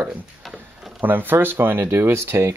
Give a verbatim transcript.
What I'm first going to do is take